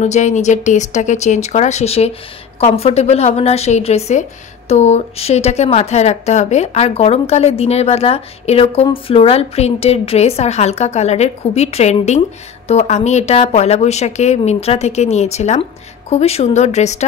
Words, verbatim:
অনুযায়ী নিজের টেস্টটাকে চেঞ্জ করা, শেষে কমফোর্টেবল হব না সেই ড্রেসে, তো সেইটাকে মাথায় রাখতে হবে। আর গরমকালে দিনের বেলা এরকম ফ্লোরাল প্রিন্টের ড্রেস আর হালকা কালারের খুবই ট্রেন্ডিং। তো আমি এটা পয়লা বৈশাখে মিন্ত্রা থেকে নিয়েছিলাম, খুবই সুন্দর ড্রেসটা।